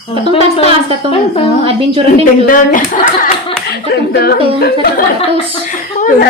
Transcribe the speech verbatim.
Katong tas-tas, katong adventure adventure. Katong tungtong sa katos.